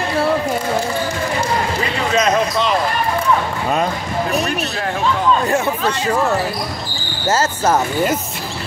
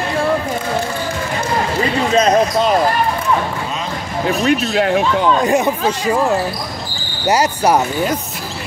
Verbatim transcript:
Oh, okay, well. We do that, he'll call. Huh? If we do that, he'll call. Yeah, for sure. That's obvious.